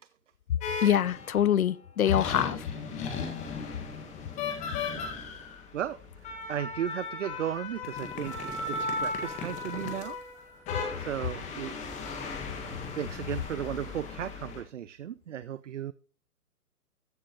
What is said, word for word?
Yeah, totally. They all have. Well, I do have to get going because I think it's breakfast time for me now. So, thanks again for the wonderful cat conversation. I hope you